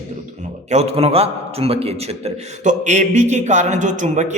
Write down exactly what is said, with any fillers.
क्षेत्र उत्पन्न होगा। क्या उत्पन्न होगा? चुंबकीय क्षेत्र। तो ए बी के कारण जो चुंबकीय